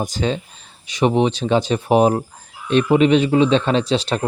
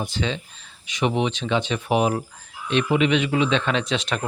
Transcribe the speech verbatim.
আছে, সবুজ, গাছে ফল, এই পরিবেশগুলো দেখানোর চেষ্টা করছি।